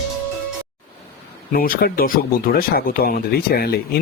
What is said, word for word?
নমস্কার দর্শক বন্ধুরা, স্বাগত আমাদের এই চ্যানেলে।